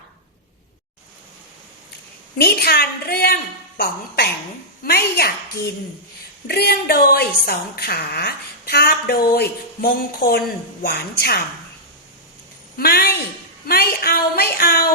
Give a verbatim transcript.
นิทานเรื่องป๋องแป๋งไม่อยากกินเรื่องโดยสองขาภาพโดยมงคลหวานฉ่ำไม่ไม่เอาไม่เอา